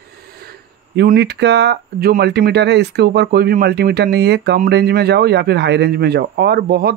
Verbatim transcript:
Unit का जो multimeter है इसके ऊपर कोई भी मल्टीमीटर नहीं है। कम रेंज में जाओ या फिर हाई रेंज में जाओ। और बहुत